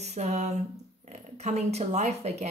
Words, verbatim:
um, coming to life again.